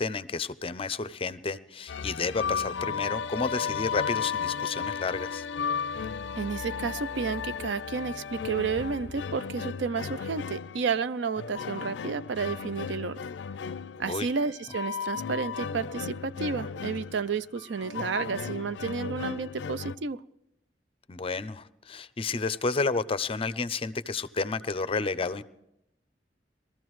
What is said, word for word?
en que su tema es urgente y deba pasar primero, ¿cómo decidir rápido sin discusiones largas? En ese caso, pidan que cada quien explique brevemente por qué su tema es urgente y hagan una votación rápida para definir el orden. Así Uy, la decisión es transparente y participativa, evitando discusiones largas y manteniendo un ambiente positivo. bueno. ¿Y si después de la votación alguien siente que su tema quedó relegado